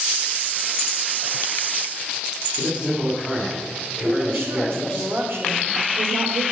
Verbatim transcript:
With simple Carnac, emerged Yes, next. Eruption was not